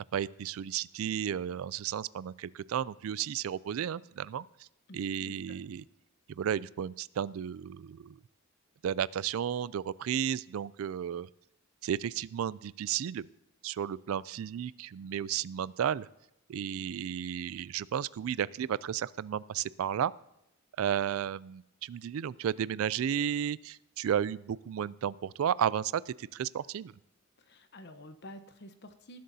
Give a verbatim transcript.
n'a pas été sollicité, heu, en ce sens pendant quelque temps, donc lui aussi il s'est reposé, hein, finalement et et voilà, il lui faut un petit temps de d'adaptation, de reprise, donc heu, c'est effectivement difficile sur le plan physique, mais aussi mental et je pense que oui, la clé va très certainement passer par là. Hem, tu me disais donc tu as déménagé, tu as eu beaucoup moins de temps pour toi. Avant ça, tu étais très sportive? Alors, heu, pas très sportive